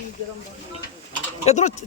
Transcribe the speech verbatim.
এ তোর